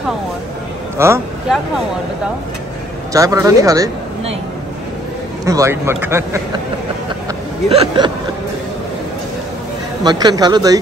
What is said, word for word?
खाऊं और हाँ क्या खाऊं और बताओ। चाय पराठा नहीं खा रहे? नहीं। वाइट मक्खन मक्खन खा लो, दही